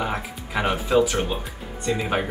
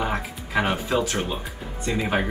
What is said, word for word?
black kind of filter look. Same thing if I